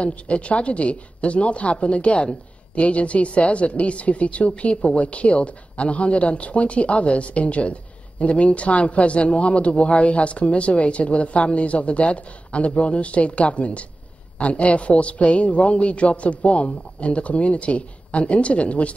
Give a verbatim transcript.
a tragedy does not happen again. The agency says at least fifty-two people were killed and one hundred twenty others injured. In the meantime, President Muhammadu Buhari has commiserated with the families of the dead and the Borno State government. An Air Force plane wrongly dropped a bomb in the community, an incident which